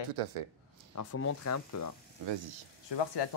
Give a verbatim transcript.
Tout à fait. Alors, il faut montrer un peu. Hein. Vas-y. Je vais voir si la